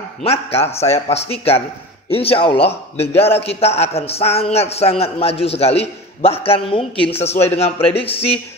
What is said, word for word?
maka saya pastikan insya Allah negara kita akan sangat-sangat maju sekali. Bahkan mungkin sesuai dengan prediksi